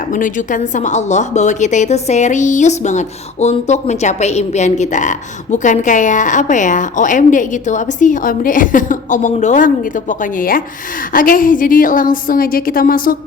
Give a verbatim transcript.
menunjukkan sama Allah bahwa kita itu serius banget untuk mencapai impian kita. Bukan kayak apa ya, O M D gitu. Apa sih O M D? Omong doang gitu pokoknya ya. Oke, jadi langsung aja kita masuk